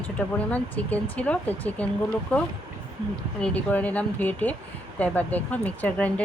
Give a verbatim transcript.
কিছুটা পরিমাণ চিকেন ছিল, তো চিকেনগুলোকেও রেডি করে নিলাম ধুয়ে টুয়ে। তো এবার দেখো মিক্সচার গ্রাইন্ডার